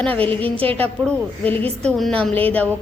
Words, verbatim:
వెలిగించేటప్పుడు వెలిగిస్తూ ఉన్నాం లేదా